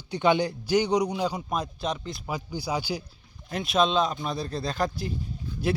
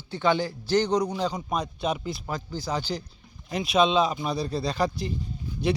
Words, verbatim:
পরবর্তীকালে যেই গরুগুলো এখন পাঁচ চার পিস পাঁচ পিস আছে ইনশাআল্লাহ আপনাদেরকে দেখাচ্ছি।